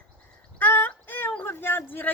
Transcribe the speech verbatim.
Un, et on revient direct.